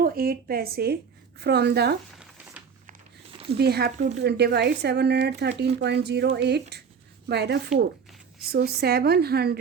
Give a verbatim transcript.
eight paise from the, we have to divide seven hundred thirteen point zero eight by the four. So seven hundred